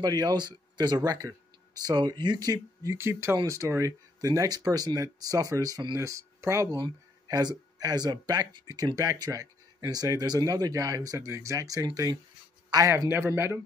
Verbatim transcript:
somebody else, there's a record. So you keep you keep telling the story. The next person that suffers from this problem has has a back can backtrack and say, there's another guy who said the exact same thing. I have never met him,